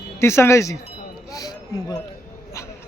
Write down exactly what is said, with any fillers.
तीस सांगायची. बरं